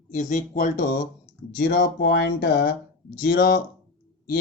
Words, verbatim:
is equal to zero point zero